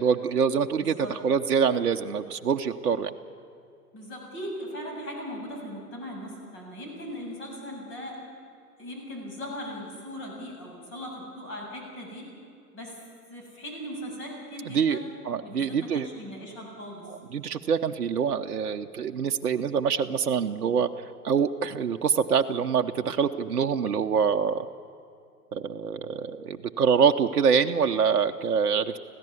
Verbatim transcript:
توج اللي هو زي ما تقولي كده تدخلات زيادة عن اللازم، ما بتسيبهمش يختاروا يعني. بالضبط، دي فعلًا حاجة موجودة في المجتمع المصري بتاعنا، يمكن المسلسل ده يمكن ظهر الصورة دي أو سلّط الضوء على الحتّة دي، بس في حين إن مسلسلات كتير دي جدًا آه، دي المفروض دي ما أنتِ كانش بيناقشها خالص. دي أنتِ شُفتيها كان في اللي هو آآ ف بالنسبة إيه، بالنسبة لمشهد مثلًا اللي هو أو القصة بتاعة اللي هم بيتدخّلوا في ابنهم اللي هو آآ بقراراته وكده يعني والّا ك عرفتِ